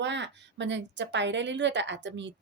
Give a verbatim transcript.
ว่ามันยังจะไปได้เรื่อยๆแต่อาจจะมี